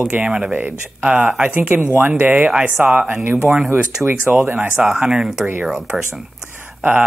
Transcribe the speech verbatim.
gamut of age. Uh, I think in one day I saw a newborn who was two weeks old, and I saw a one hundred three year old person. Uh,